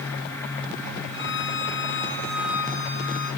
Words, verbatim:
(no speech)